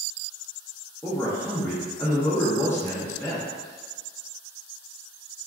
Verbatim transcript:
Over a hundred, and the motor wasn't at its best.